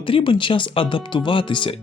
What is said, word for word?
Потрібен час адаптуватися